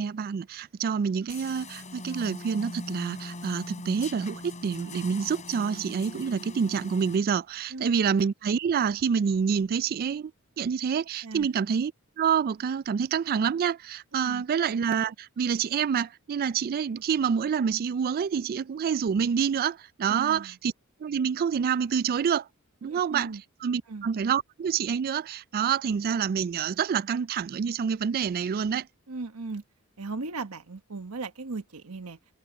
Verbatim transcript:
nghe bạn cho mình những cái, ơ, cái lời khuyên nó thật là, ờ, thực tế và hữu ích để để mình giúp cho chị ấy cũng như là cái tình trạng của mình bây giờ. Tại Ừm. vì là mình thấy là khi mà nhìn nhìn thấy chị ấy hiện như thế thì À. mình cảm thấy lo và ca cảm thấy căng thẳng lắm nha. Ờ, Ừm. với lại là vì là chị em mà, nên là chị đấy khi mà mỗi lần mà chị ấy uống ấy thì chị ấy cũng hay rủ mình đi nữa. Đó, À. thì thì mình không thể nào mình từ chối được, đúng Ừm, không bạn? ừm, Rồi mình ừm. còn phải lo lắng cho chị ấy nữa. Đó, thành ra là mình, ờ, rất là căng thẳng ở như trong cái vấn đề này luôn đấy. Ừm, ừm. Thì hông biết là bạn cùng với lại cái người chị này nè